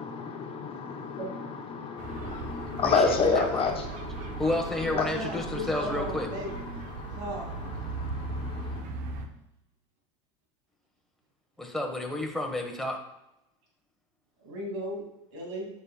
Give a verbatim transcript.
I'm about to say that much. Who else in here want to introduce themselves real quick? What's up with it? Where you from, baby? Talk. Ringo, L A.